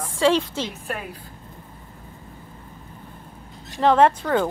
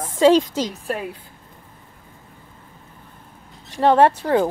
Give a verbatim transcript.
Safety. Be safe. No, that's Rue.